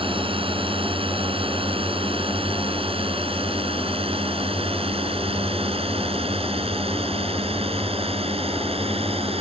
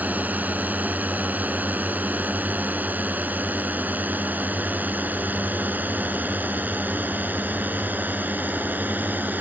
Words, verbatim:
(no speech)